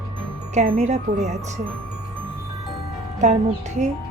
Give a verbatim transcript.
camera পড়ে আছে, তার মধ্যে